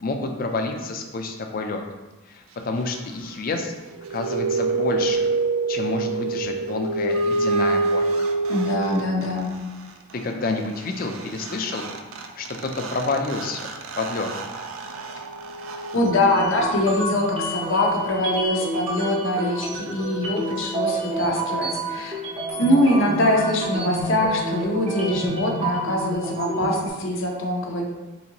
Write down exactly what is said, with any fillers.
могут провалиться сквозь такой лед, потому что их вес оказывается больше, чем может выдержать тонкая ледяная корка. Да, да, да. Ты когда-нибудь видел или слышал, что кто-то провалился под лед? Ну да, однажды я видела, как собака провалилась под лед на речке, и ее пришлось вытаскивать. Ну и иногда я слышу в новостях, что люди или животные оказываются в опасности из-за тонкого